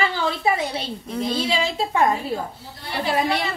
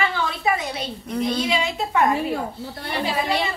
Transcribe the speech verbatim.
Ahorita de veinte, uh-huh. De ahí de veinte para arriba. No te voy a